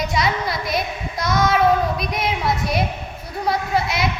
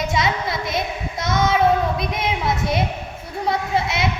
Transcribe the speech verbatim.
জান্নাতে তার ও নবীদের মাঝে শুধুমাত্র এক